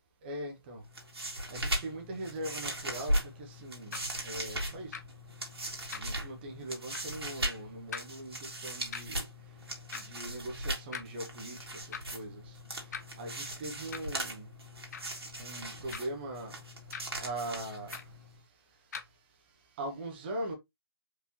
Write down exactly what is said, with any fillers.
É, então. A gente tem muita reserva natural, só que assim, é só isso. A gente não tem relevância no, no mundo em questão de, de negociação de geopolítica, essas coisas. A gente teve um, um problema há alguns anos.